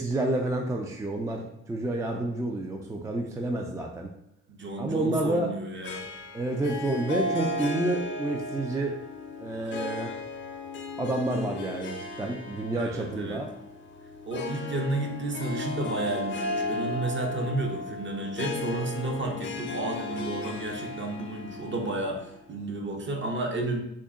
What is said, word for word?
Sizlerle falan tanışıyor. Onlar çocuğa yardımcı oluyor. Yoksa o kadar yükselemez zaten. John Ama John onlar da evet, evet John ve çok ünlü U F C'ci e, adamlar var yani cidden dünya evet, çapında. Evet. O ilk yanına gittiği sarışın da bayağı ünlüymüş. Ben onu mesela tanımıyordum filmden önce. Sonrasında fark ettim. Aa dedim bu adam gerçekten bunuymuş. O da bayağı ünlü bir boksör ama en